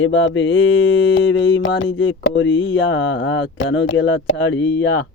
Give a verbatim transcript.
এভাবে বেঈমানি যে করিয়া কেন গেলা ছাড়িয়া।